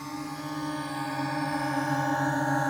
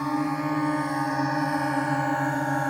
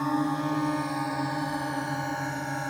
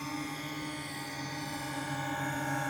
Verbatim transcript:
(no speech)